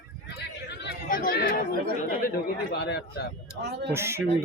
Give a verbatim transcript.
পশ্চিম